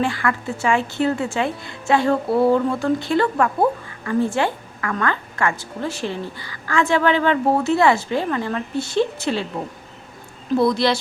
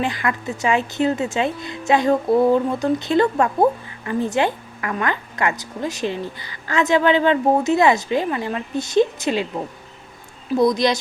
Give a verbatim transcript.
মানে হাঁটতে চাই, খেলতে চাই। যাই হোক, ওর মতন খেলুক বাপু, আমি যাই আমার কাজগুলো সেরে নিই। আজ আবার এবার বৌদিরা আসবে, মানে আমার পিসির ছেলের বউ বৌদি আসবে।